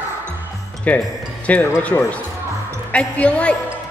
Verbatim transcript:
Okay, Taylor, what's yours? I feel like